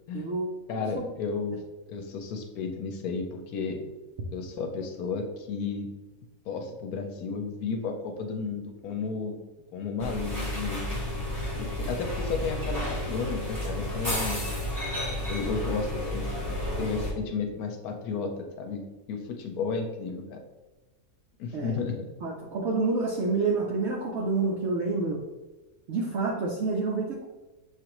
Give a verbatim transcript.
Cara, eu, eu sou suspeito nisso aí, porque eu sou a pessoa que torce pro Brasil. Eu vivo a Copa do Mundo como, como maluco mesmo. Porque, até porque só tem a cada ano, né, cara? Então, eu, eu gosto, assim, tenho esse sentimento mais patriota, sabe? E o futebol é incrível, cara. É, a Copa do Mundo, assim, eu me lembro, a primeira Copa do Mundo que eu lembro, de fato, assim, é de noventa e quatro.